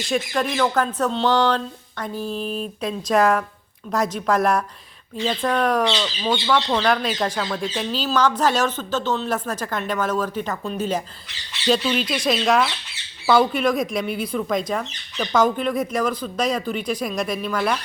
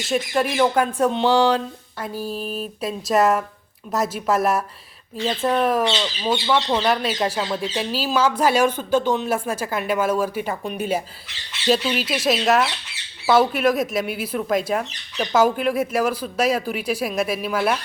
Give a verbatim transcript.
शेतकरी लोकांचं मन आणि त्यांच्या भाजीपाला याचं मोजमाप होणार नाही कशामध्ये. त्यांनी माप झाल्यावर सुद्धा दोन लसणाच्या कांड्या मला वरती टाकून दिल्या. या तुरीच्या शेंगा पाव किलो घेतल्या मी वीस रुपयाच्या, तर पाव किलो घेतल्यावर सुद्धा या तुरीच्या शेंगा त्यांनी मला